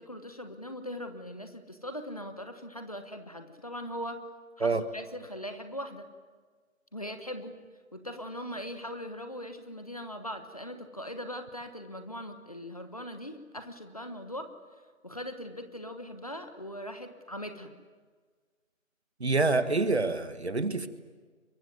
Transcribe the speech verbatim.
تاكل وتشرب وتنام وتهرب من الناس اللي بتصطادك إنها ما تقرّبش من حد ولا تحب حد، فطبعًا هو حظّه آه. العسر خلّاه يحب واحدة وهي تحبه، واتفقوا إن هُم إيه، يحاولوا يهربوا ويعيشوا في المدينة مع بعض، فقامت القائدة بقى بتاعة المجموعة المت الهربانة دي قفشت بقى الموضوع، وخدت البت اللي هو بيحبها وراحت عمتها. ياه! إيه يا يا بنتي في